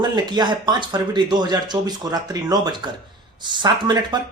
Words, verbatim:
ने किया है पांच फरवरी दो हजार चौबीस को रात्रि नौ बजकर सात मिनट पर